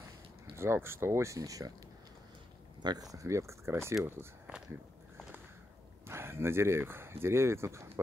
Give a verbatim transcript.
Жалко, что осень еще. Так ветка-то красиво тут на деревьях. Деревья тут